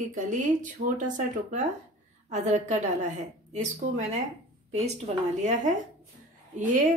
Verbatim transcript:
कली छोटा सा टुकड़ा अदरक का डाला है, इसको मैंने पेस्ट बना लिया है। ये